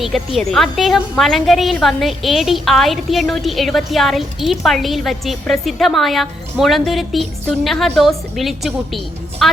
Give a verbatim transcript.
നികത്തിയത്. അദ്ദേഹം മലങ്കരയിൽ വന്ന് A D ആയിരത്തി എണ്ണൂറ്റി എഴുപത്തിയാറിൽ ഈ പള്ളിയിൽ വച്ച് പ്രസിദ്ധമായ മുളന്തുരുത്തി സുന്നഹദോസ് വിളിച്ചുകൂട്ടി.